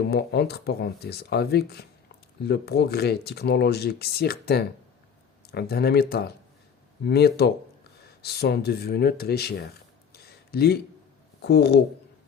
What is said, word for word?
le mot entre parenthèses, avec le progrès technologique, certains métal, métaux sont devenus très chers. Les coraux